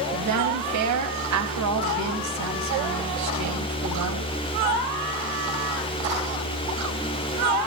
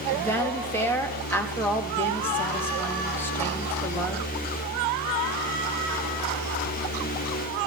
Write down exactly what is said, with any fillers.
Vanity Fair, after all, begins satisfying exchange for love.